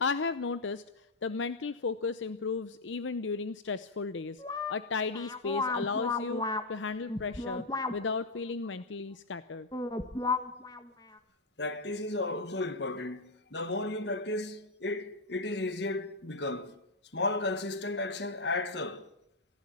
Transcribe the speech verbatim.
I have noticed the mental focus improves even during stressful days. A tidy space allows you to handle pressure without feeling mentally scattered. Practice is also important. The more you practice it, it is easier it becomes. Small consistent action adds up.